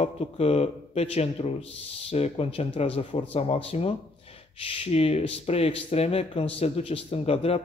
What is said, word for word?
Faptul că pe centru se concentrează forța maximă și spre extreme, când se duce stânga-dreapta,